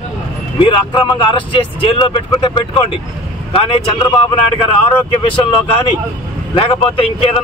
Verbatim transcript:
మీరు అక్రమంగా అరెస్ట్ చేసి జైల్లో పెట్టుకుంటే పెట్టుకోండి, కానీ చంద్రబాబు నాయుడు గారి ఆరోగ్య విషయంలో కానీ లేకపోతే ఇంకేదైనా